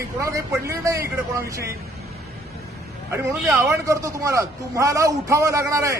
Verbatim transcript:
कोणाला काही पडली नाही इकडे कोणाविषयी. आणि म्हणून मी आवाहन करतो तुम्हाला, तुम्हाला उठावं लागणार आहे.